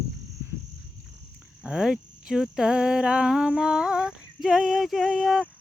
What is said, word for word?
Achyut Rama Jai Jai